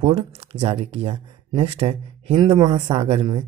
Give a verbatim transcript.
पूर्व जारी किया। नेक्स्ट है हिंद महासागर में